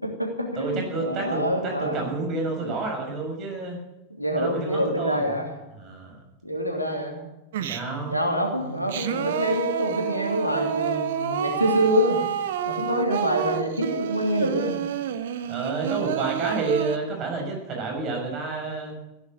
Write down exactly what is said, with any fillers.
Tôi chắc tôi chắc tôi chắc tôi cầm uống bia đâu tôi gõ rồi thì luôn chứ. Vậy đâu có tiếng ớt của tôi à. Giữ điều đây à. Gì nào đó đó đó kinh nghiệm mà ngày xưa ờ có một vài cái thì có thể là chứ thời đại bây giờ người ta